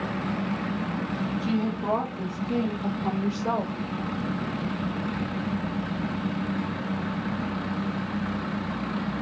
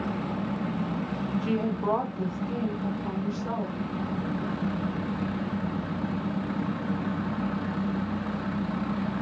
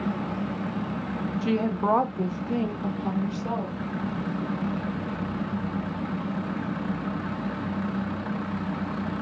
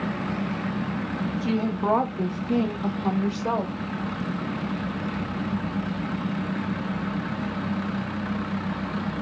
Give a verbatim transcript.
You have brought this thing upon yourself.